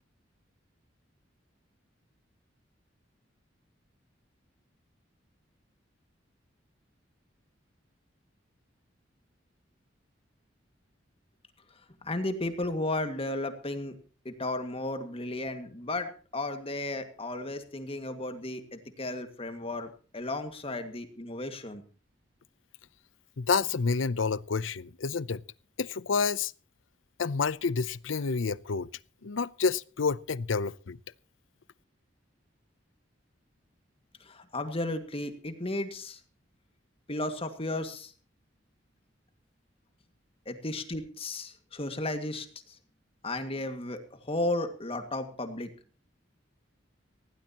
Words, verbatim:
And the people who are developing it are more brilliant, but are they always thinking about the ethical framework alongside the innovation? That's the million dollar question, isn't it? It requires a multidisciplinary approach, not just pure tech development. Absolutely, it needs philosophers, ethicists, sociologists, and a w- whole lot of public